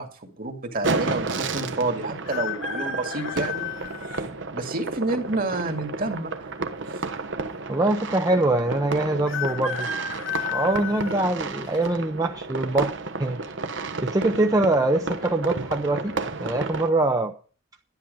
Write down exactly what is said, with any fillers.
بعض في الجروب بتاع العيلة ونشوف مين فاضي حتى لو يوم بسيط يعني، بس يكفي إن إحنا نتجمع. والله فكرة حلوة، يعني أنا جاهز أطبخ برضه. اه ونرجع أيام المحشي والبط. تفتكر تيتا لسه بتاكل بط لحد دلوقتي؟ يعني آخر مرة